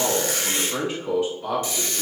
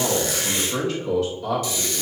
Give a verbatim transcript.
Hall on the French coast opposite